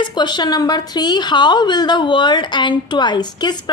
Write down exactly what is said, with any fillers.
question number three, how will the world and twice, किस